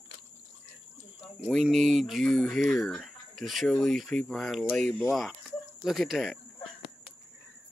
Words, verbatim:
We need you here to show these people how to lay block. Look at that.